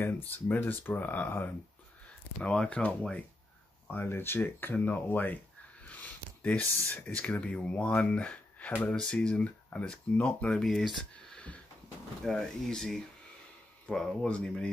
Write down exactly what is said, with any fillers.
against Middlesbrough at home. Now I can't wait. I legit cannot wait. This is going to be one hell of a season, and it's not going to be as uh, easy. Well, it wasn't even easy.